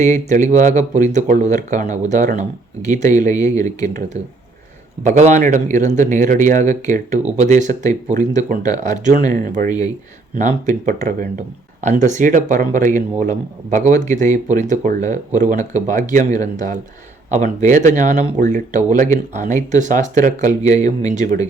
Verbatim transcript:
கீதையை தெளிவாக புரிந்து கொள்வதற்கான உதாரணம் கீதையிலேயே இருக்கின்றது. பகவானிடம் இருந்து நேரடியாக கேட்டு உபதேசத்தை புரிந்து கொண்ட அர்ஜுனனின் வழியை நாம் பின்பற்ற வேண்டும். அந்த சீட பரம்பரையின் மூலம் பகவத்கீதையை புரிந்து கொள்ள ஒருவனுக்கு பாக்கியம் இருந்தால் அவன் வேத ஞானம் உள்ளிட்ட உலகின் அனைத்து சாஸ்திர கல்வியையும் மிஞ்சிவிடுகிறான்.